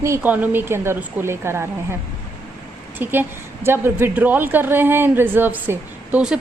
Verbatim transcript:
अपनी इकोनॉमी के अंदर उसको लेकर आ रहे हैं, ठीक है। जब विड्रॉल कर रहे हैं इन रिजर्व से तो उसे